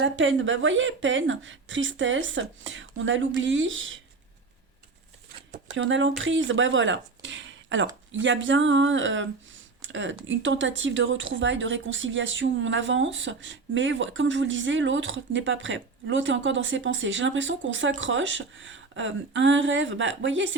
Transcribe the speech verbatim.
La peine, bah, vous voyez, peine, tristesse, on a l'oubli, puis on a l'emprise, bah, voilà. Alors, il y a bien hein, euh, euh, une tentative de retrouvailles, de réconciliation, on avance, mais comme je vous le disais, l'autre n'est pas prêt. L'autre est encore dans ses pensées. J'ai l'impression qu'on s'accroche euh, à un rêve, bah, vous voyez, c'est